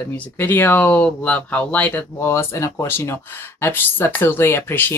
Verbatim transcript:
the music video, love how light it was, and of course, you know, I absolutely appreciate